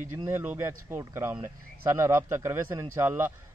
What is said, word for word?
जिन्हें लोग एक्सपोर्ट करावने साना राब्ता करवे सन इंशाअल्लाह